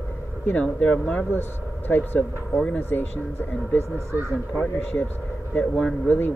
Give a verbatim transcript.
you know, there are marvelous types of organizations and businesses and partnerships that run really